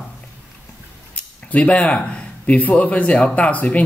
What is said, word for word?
所以一般啊，比负二分之也要大，随便